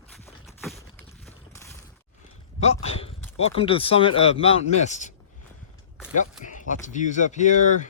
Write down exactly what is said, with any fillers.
Well, welcome to the summit of Mount Mist. Yep, lots of views up here.